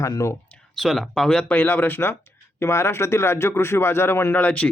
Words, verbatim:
चला पाहूयात पहिला प्रश्न की महाराष्ट्रातील राज्य कृषी बाजार मंडळाची